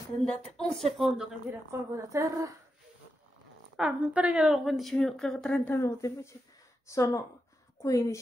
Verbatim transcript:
Attendete un secondo che vi raccolgo da terra. Ah, mi pare che erano quindici minuti, trenta minuti, invece sono quindici.